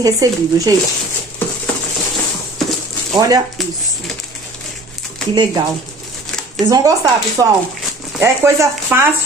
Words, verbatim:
recebido, gente. Olha isso. Que legal. Vocês vão gostar, pessoal. É coisa fácil